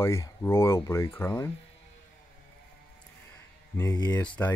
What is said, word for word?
Royal Blue Chrome. New Year's Day